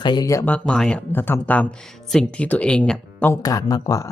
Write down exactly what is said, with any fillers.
ใครเยอะแยะมากมายอ่ะจะทำตามสิ่งที่ตัวเองเนี่ยต้องการมากกว่า